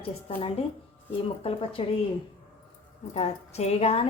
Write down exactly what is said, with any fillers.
చేస్తానండి. ఈ ముక్కల పచ్చడి ఇంకా చేయగానే